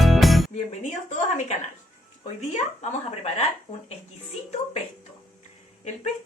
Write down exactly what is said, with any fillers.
Bienvenidos todos a mi canal. Hoy día vamos a preparar un exquisito pesto. El pesto